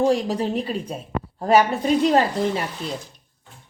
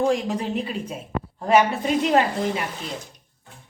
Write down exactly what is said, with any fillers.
હોય એ બધો નીકળી જાય. હવે આપણે ત્રીજી વાર ધોઈ નાખીએ.